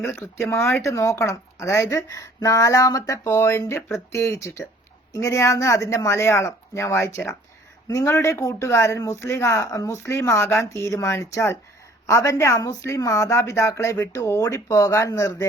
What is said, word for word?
നിങ്ങൾ കൃത്യമായിട്ട് നോക്കണം. അതായത് നാലാമത്തെ പോയിന്റ് പ്രത്യേകിച്ചിട്ട് ഇങ്ങനെയാണ് അതിൻ്റെ മലയാളം. ഞാൻ വായിച്ചുതരാം. നിങ്ങളുടെ കൂട്ടുകാരൻ മുസ്ലിം മുസ്ലിം ആകാൻ തീരുമാനിച്ചാൽ അവന്റെ അമുസ്ലിം മാതാപിതാക്കളെ വിട്ട് ഓടിപ്പോകാൻ നിർദ്ദേശം